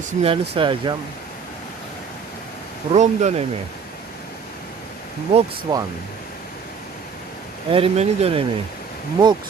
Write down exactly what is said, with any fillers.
İsimlerini sayacağım. Rom dönemi, Moksvan, Ermeni dönemi, Moks,